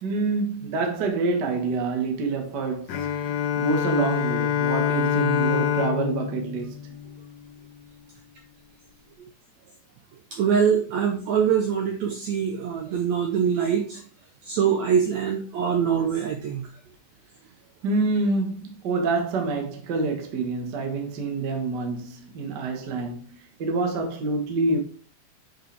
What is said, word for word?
Hmm, that's a great idea. Little efforts goes a long way. What is in your travel bucket list? Well, I've always wanted to see uh, the northern lights, so Iceland or Norway, I think. Hmm. Oh, that's a magical experience. I've been seeing them once in Iceland. It was absolutely